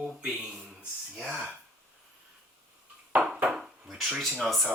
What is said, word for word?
beans. Yeah. We're treating ourselves